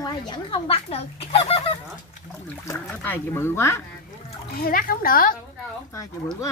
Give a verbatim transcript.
Vẫn không bắt được. Cái tay chị bự quá. Thì bắt không được. Tay chị bự quá.